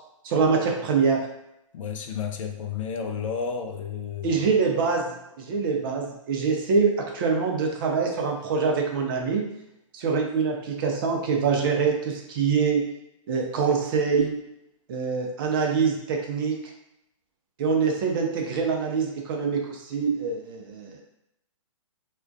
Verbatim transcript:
sur la matière première. Ouais, c'est matière première, l'or, Et euh, j'ai les bases, j'ai les bases, et j'essaie actuellement de travailler sur un projet avec mon ami, sur une, une application qui va gérer tout ce qui est euh, conseil, euh, analyse technique, et on essaie d'intégrer l'analyse économique aussi euh, euh,